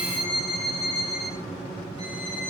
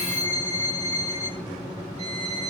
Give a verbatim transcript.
(no speech)